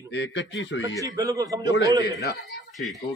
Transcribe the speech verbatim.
ये कच्ची सोई है, बिल्कुल समझो ना, ठीक हो।